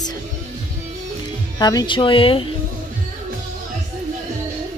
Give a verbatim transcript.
How many choye?